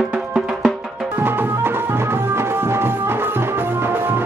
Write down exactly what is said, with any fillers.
(no speech)